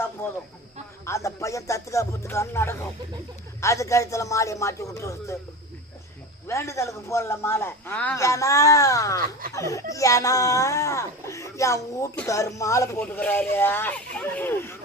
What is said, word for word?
போதும் அந்த பையன் தத்துக்கா புத்துக்கான்னு நடக்கும். அது கழுத்துல மாலையை மாட்டி விட்டு வேண்டுதலுக்கு போடல மாலை. ஏன்னா ஏன்னா என் வீட்டுக்காரு மாலை போட்டுக்கிறாரு.